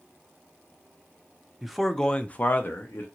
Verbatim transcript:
Before going farther, it